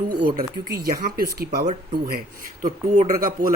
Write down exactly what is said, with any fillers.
to order, क्योंकि यहाँ पे उसकी पावर टू है, तो टू ऑर्डर का पोल